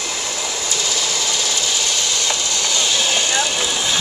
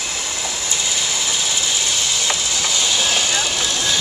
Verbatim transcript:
(no speech)